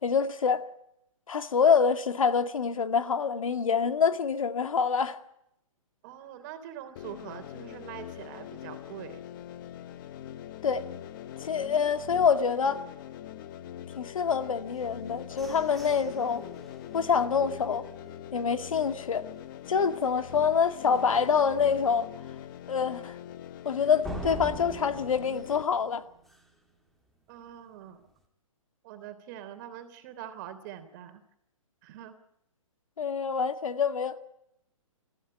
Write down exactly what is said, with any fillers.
也就是他所有的食材都替你准备好了，连盐都替你准备好了。哦，那这种组合是不是卖起来比较贵？对，其呃，所以我觉得挺适合本地人的，就是他们那种不想动手，也没兴趣，就怎么说呢，小白到的那种，呃，我觉得对方就差直接给你做好了。嗯，我的天呐，他们吃的好简单。呃，完全就没有